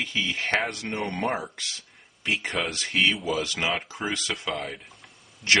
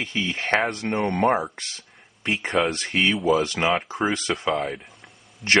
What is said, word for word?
he has no marks because he was not crucified.